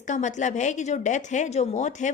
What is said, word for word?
इसका मतलब है कि जो डेथ है, जो मौत है,